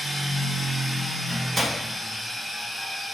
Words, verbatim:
(no speech)